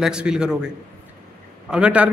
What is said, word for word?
Relax feel करोगे। अगर target